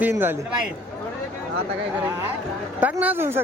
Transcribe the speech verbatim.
तीन झाली. आता काय करायचं टाक ना अजून.